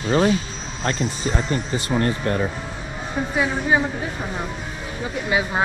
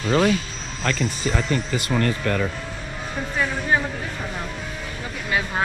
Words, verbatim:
Really? I can see. I think this one is better. Come stand over here and look at this one, though. You'll get mesmerized.